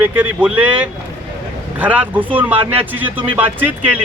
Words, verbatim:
bakery बोलले, घरात घुसून मारण्याची जी तुम्ही बातचीत केली